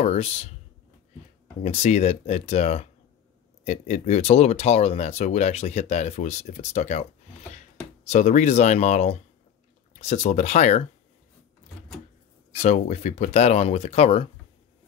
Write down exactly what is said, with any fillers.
covers, you can see that it, uh, it, it it's a little bit taller than that, so it would actually hit that if it was if it stuck out. So the redesigned model sits a little bit higher. So if we put that on with the cover,